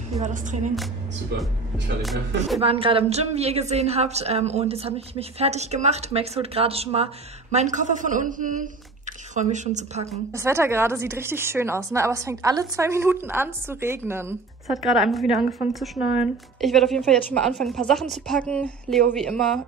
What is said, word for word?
Wie war das Training? Super, ich kann nicht mehr. Wir waren gerade im Gym, wie ihr gesehen habt, und jetzt habe ich mich fertig gemacht. Max holt gerade schon mal meinen Koffer von unten. Ich freue mich schon zu packen. Das Wetter gerade sieht richtig schön aus, ne? Aber es fängt alle zwei Minuten an zu regnen. Es hat gerade einfach wieder angefangen zu schneien. Ich werde auf jeden Fall jetzt schon mal anfangen, ein paar Sachen zu packen. Leo wie immer